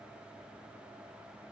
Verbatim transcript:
(no speech)